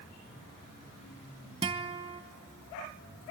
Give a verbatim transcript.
(no speech)